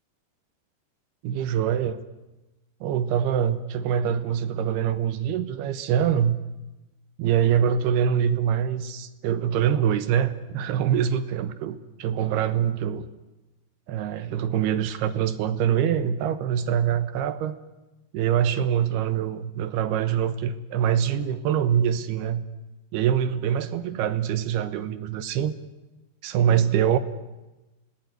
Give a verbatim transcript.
Tudo jóia. Eu tava, tinha comentado com você que eu estava lendo alguns livros, né, esse ano, e aí agora eu tô lendo um livro mais. Eu, eu tô lendo dois, né? Ao mesmo tempo que eu tinha comprado um que eu, é, que eu tô com medo de ficar transportando ele e tal, para não estragar a capa. E aí eu achei um outro lá no meu, meu trabalho de novo, que é mais de economia, assim, né? E aí é um livro bem mais complicado, não sei se você já leu livros assim, que são mais teóricos.